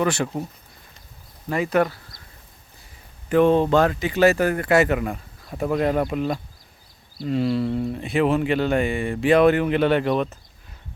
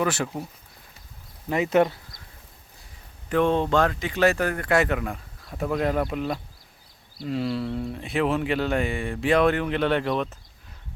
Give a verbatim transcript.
करू शकू, नाहीतर तो बार टिकलाय तर काय करणार. आता बघायला आपल्याला हे होऊन गेलेलं आहे, बियावर येऊन गेलेलं आहे गवत.